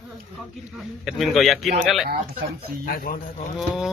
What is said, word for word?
แอดมินก็อยากกินเหมือนกันแหละผสมสี